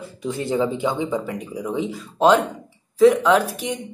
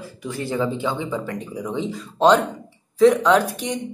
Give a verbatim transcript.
दूसरी जगह भी क्या हो गई, परपेंडिकुलर हो गई। और फिर अर्थ के